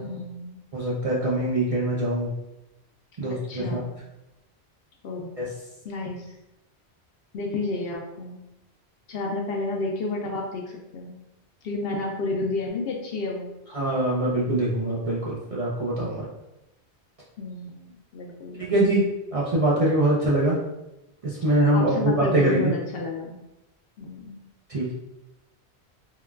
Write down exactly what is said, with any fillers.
हो सकता है कमिंग वीकेंड में जाऊं दोस्तों के अच्छा। साथ। ओ। यस। नाइस। देखनी चाहिए आपको। अच्छा, आपने पहले ना देखी हो बट अब आप देख सकते हो, क्योंकि मैंने आपको रिव्यू दिया है ना कि अच्छी है वो। हाँ मैं बिल्कुल देखूंगा, बिल्कुल फिर आपको बताऊंगा। हम्म, बिल्कुल ठीक है बिल्कुल। जी, आपसे बात करके बहुत अच्छा लगा। इसमें हम और आपसे भी बात बातें करके भी करेंगे। बहुत अच्छा लगा। हम्म। ठीक।